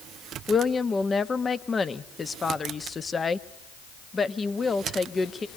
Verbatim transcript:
William will never make money, his father used to say, but he will take good care.